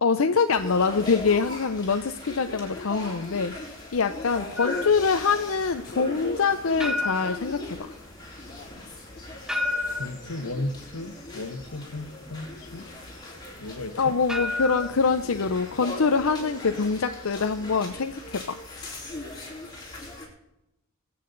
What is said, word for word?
어 생각이 안 나. 나도 되게 항상 넌체스키즈 할 때마다 당황하는데 이 약간 권주를 하는 동작을 잘 생각해봐. 아, 뭐, 뭐, 그런, 그런 식으로 권투를 하는 그 동작들을 한번 생각해봐.